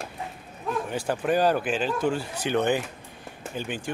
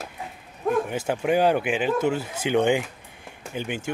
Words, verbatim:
Y con esta prueba, lo que era el Tour Siloé el veintiuno